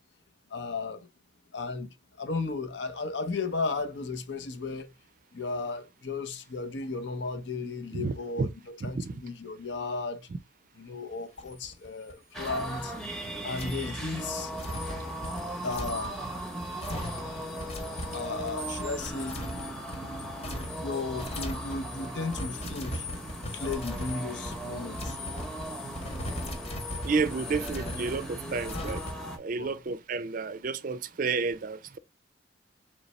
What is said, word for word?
uh, and I don't know. I, I, have you ever had those experiences where you are just you are doing your normal daily labor, you know, trying to weed your yard, you know, or cut uh, plants, and there's this uh, uh, should I say you you you you tend to think clearly during those moments. Yeah, bro, definitely a lot of times, like a lot of time that I just want clear head and stuff.